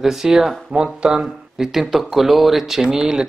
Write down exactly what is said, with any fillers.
Decía, montan distintos colores, chenil,